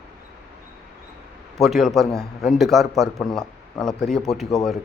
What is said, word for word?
போர்ட்டிகோவில் பாருங்கள், ரெண்டு car park பண்ணலாம். நல்லா பெரிய போர்ட்டிகோவாக இருக்குது.